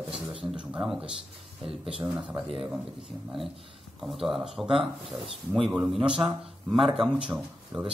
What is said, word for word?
es el doscientos un gramos, que es el peso de una zapatilla de competición, ¿vale? Como todas las Hoka, o sea, es muy voluminosa, marca mucho lo que es